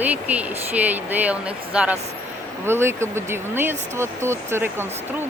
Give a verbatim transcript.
Ще йде у них зараз велике будівництво, тут реконструкція.